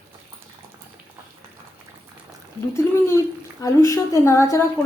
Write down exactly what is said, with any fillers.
দু তিন মিনিট আলুর সাথে নাড়াচাড়া করে